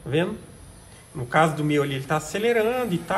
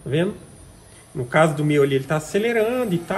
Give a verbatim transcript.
Tá vendo? No caso do meu ali, ele tá acelerando e tal.